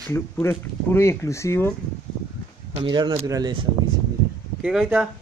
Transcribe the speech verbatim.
Puro, puro y exclusivo a mirar naturaleza, dice. Mire. ¿Qué, Gaita?